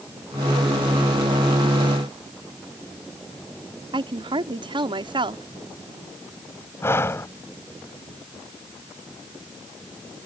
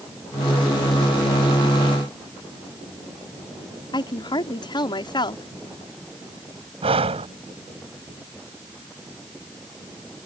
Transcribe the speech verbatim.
I can hardly tell myself.